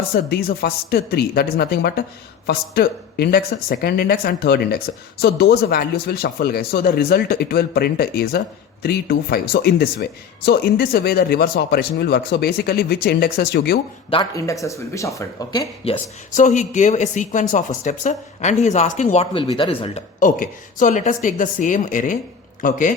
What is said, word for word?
So these are first three, that is nothing but first index, second index and third index. So those values will shuffle, guys. So the result it will print is three two five. So in this way, so in this way the reverse operation will work. So basically which indexes you give, that indexes will be shuffled. Okay, yes. So he gave a sequence of steps and he is asking what will be the result. Okay, so let us take the same array. Okay,